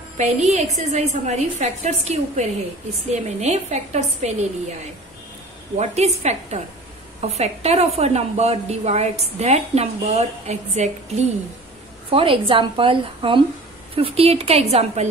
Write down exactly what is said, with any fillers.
पहली एक्सरसाइज हमारी फैक्टर्स के ऊपर है, इसलिए मैंने फैक्टर्स पहले लिया है। What is factor? A factor of a number divides that number exactly. For example हम अट्ठावन का एग्जाम्पल